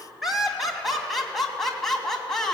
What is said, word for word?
(no speech)